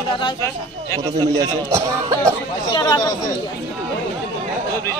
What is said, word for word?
কত ফ্যামিলি আছে?